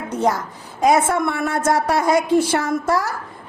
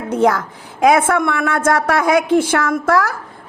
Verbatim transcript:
दिया। ऐसा माना जाता है कि शांता